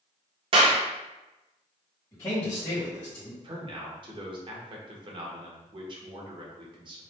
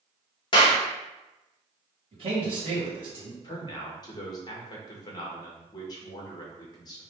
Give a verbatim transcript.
We came to stay with this team for now. To those affective phenomena which more directly concern